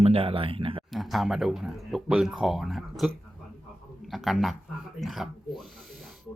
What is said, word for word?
มันจะอะไรนะครับพามาดูนะลูกปืนคอนะครับคึกอาการหนักนะครับ